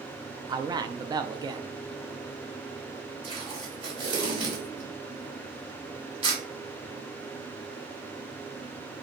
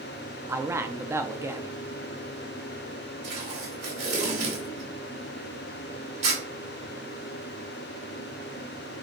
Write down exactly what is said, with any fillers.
I rang the bell again.